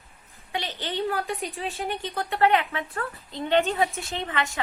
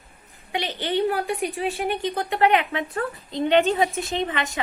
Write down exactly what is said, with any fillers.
তাহলে এই মতো সিচুয়েশনে কি করতে পারে, একমাত্র ইংরেজি হচ্ছে সেই ভাষা